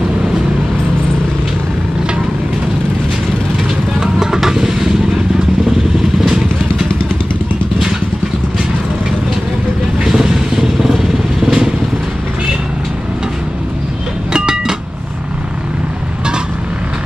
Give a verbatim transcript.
(no speech)